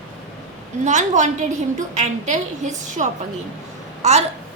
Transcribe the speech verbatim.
None wanted him to enter his shop again. Our